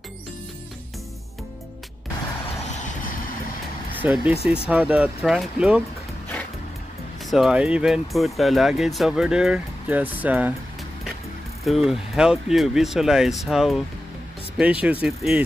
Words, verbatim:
So this is how the trunk look. So I even put the luggage over there just uh, to help you visualize how spacious it is.